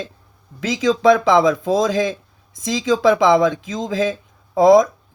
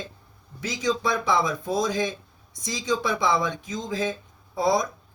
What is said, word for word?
B के ऊपर power four है, सी के ऊपर पावर क्यूब है और